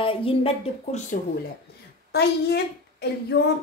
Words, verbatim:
ينمد بكل سهولة. طيب اليوم